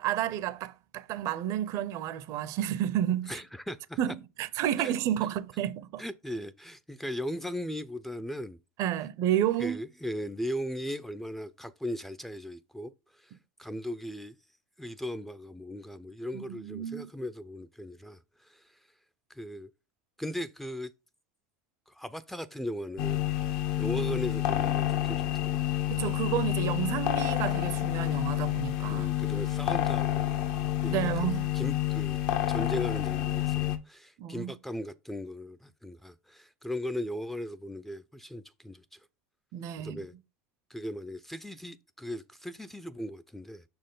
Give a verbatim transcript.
아다리가 딱, 딱딱 맞는 그런 영화를 좋아하시는 성향이신 것 같아요. 예. 그러니까 영상미보다는 네, 내용, 그, 예, 내용이 얼마나 각본이 잘 짜여져 있고, 감독이 의도한 바가 뭔가 뭐 이런 거를 좀 생각하면서 보는 편이라, 그, 근데 그, 그 아바타 같은 영화는 영화관에서 보는 게 좋긴 좋더라고요. 그렇죠. 그건 이제 영상미가 되게 중요한 영화다 보니까. 그 다음에 사운드하고, 네. 그, 김, 그 전쟁하는 장면에서 어. 긴박감 같은 거라든가 그런 거는 영화관에서 보는 게 훨씬 좋긴 좋죠. 네. 그다음에 그게 만약에 쓰리디, 그게 쓰리디를 본 것 같은데,